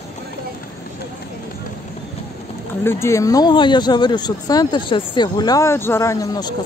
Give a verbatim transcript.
Людей много, я же говорю, что центр, сейчас все гуляют, жара немножко